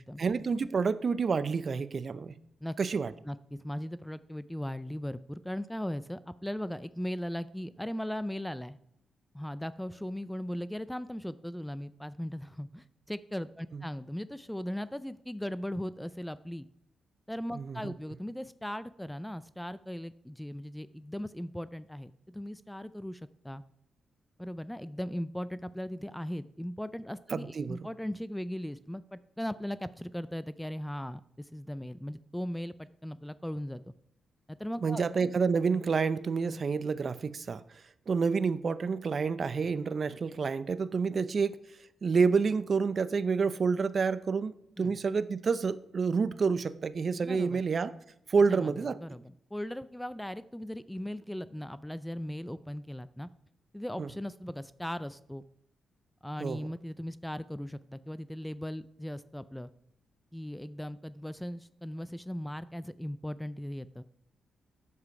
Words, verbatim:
एकदम. ह्याने तुमची प्रॉडक्टिव्हिटी वाढली का हे केल्यामुळे? कशी नक्कीच, वाढली? नक्कीच. माझी तर प्रॉडक्टिव्हिटी वाढली भरपूर. कारण काय व्हायचं, आपल्याला बघा एक मेल आला, की "अरे, मला मेल आलाय." हां, दाखव, शो मी कोण बोललं, की "अरे, थांब, थांब शोधतो तुला मी पाच मिनिटं थांब." चेक करतो आणि हं. सांगतो. म्हणजे तो शोधण्यातच इतकी गडबड होत असेल आपली, तर मग हं, हं, काय हं, उपयोग आहे? हं. तुम्ही ते स्टार्ट करा ना. स्टार केले जे म्हणजे जे एकदमच इम्पोर्टंट आहेत, ते तुम्ही स्टार करू शकता. बरोबर ना? एकदम इम्पोर्टंट आपल्याला तिथे आहेत. इम्पोर्टंट असलं, की अगदी बरोबर. इम्पोर्टंटची एक वेगळी लिस्ट. मग पटकन आपल्याला कॅप्चर करता येतं, की अरे हां, धिस इस द मेल. म्हणजे तो मेल पटकन आपल्याला कळून जातो. नाहीतर मग काय म्हणजे आता होतं एखादा नवीन क्लायंट तुम्ही जे सांगितलं ग्राफिक्सचा, तो नवीन इम्पोर्टंट क्लायंट आहे, इंटरनॅशनल क्लायंट आहे, तर तुम्ही त्याची एक लेबलिंग करून त्याचं एक वेगळं फोल्डर तयार करून हं. तुम्ही सगळं तिथंच रूट करू शकता, की हे सगळे बरोबर. ईमेल ह्या फोल्डरमध्ये त्याच्यामध्ये जातील. बरोबर. फोल्डर किंवा डायरेक्ट तुम्ही जरी ईमेल केलत ना, आपला जर मेल ओपन केलात ना, तिथे हं. ऑप्शन असतो बघा, स्टार असतो हो, आणि मग हो. तिथे तुम्ही स्टार करू शकता किंवा तिथे लेबल जे असतं आपलं, की एकदम कन्व्हर्सन conversation mark as a important तिथे येतं.